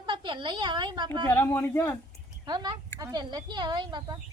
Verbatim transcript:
પેલે લઈ આવે બાપા પેલા મોની છે હા ના આ પેલે થી આવે બાપા